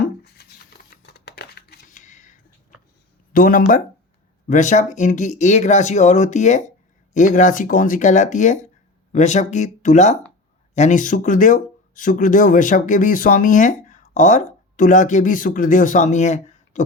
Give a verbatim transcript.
दो नंबर वृषभ, इनकी एक राशि और होती है, एक राशि कौन सी कहलाती है? वृषभ की तुला, यानी शुक्रदेव। शुक्रदेव वृषभ के भी स्वामी हैं और तुला के भी शुक्रदेव स्वामी हैं। तो